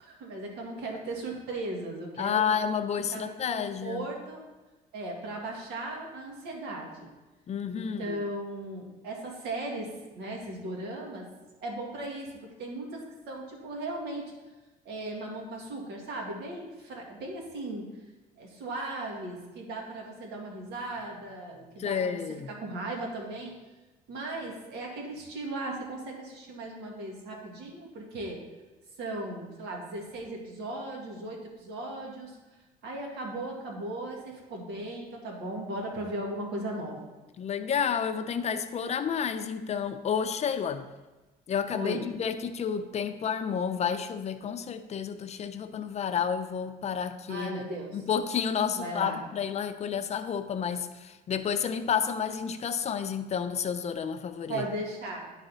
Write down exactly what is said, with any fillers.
Mas é que eu não quero ter surpresas, eu quero Ah, é uma boa ficar com estratégia. conforto, é, para baixar a ansiedade. Uhum. Então, essas séries, né, esses doramas, é bom para isso, porque tem muitas que são, tipo, realmente é, mamão com açúcar, sabe? Bem, fra- bem assim, é, suaves, que dá para você dar uma risada, que dá para você ficar Sei. com raiva também. Mas é aquele estilo, ah, você consegue assistir mais uma vez rapidinho, porque são, sei lá, dezesseis episódios, oito episódios, aí acabou, acabou, e você ficou bem, então tá bom, bora para ver alguma coisa nova. Legal, eu vou tentar explorar mais, então. Ô, Sheila, eu acabei Oi. de ver aqui que o tempo armou, vai chover com certeza. Eu tô cheia de roupa no varal, eu vou parar Ai, meu aqui um Deus. pouquinho o nosso Vai papo para ir lá. lá recolher essa roupa, mas depois você me passa mais indicações, então, do seus dorama Pode favorito. deixar.